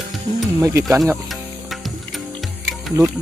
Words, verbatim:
ไม่ติดกันครับหลุด